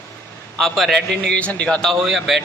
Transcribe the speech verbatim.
आपका red indication दिखाता हो या बैड